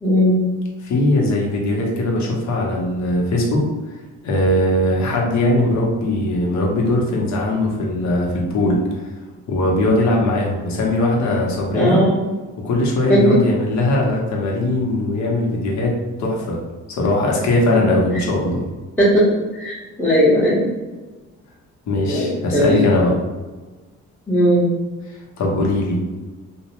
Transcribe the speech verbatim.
إمم. في زي فيديوهات كده باشوفها على الفيسبوك. آآ حد يعني مربّي مربّي dolphins عنده في ال في الpool وبيقعد يلعب معاهم، مسمّي واحدة صابرينا، آه. وكل شوية بيقعد يعمل لها تمارين ويعمل فيديوهات تحفة، بصراحة أذكيا فعلًا أوي ما شاء الله. أيوه، أيوه. ماشي، طيب هاسألِك تمام. أنا بقى. إمم. طب قولي لي